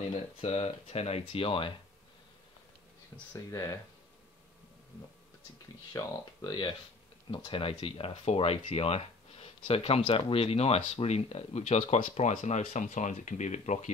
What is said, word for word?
in at uh, ten eighty i. As you can see there, not particularly sharp, but yeah, not ten eighty, uh, four eighty i. So it comes out really nice, really, which I was quite surprised. I know sometimes it can be a bit blocky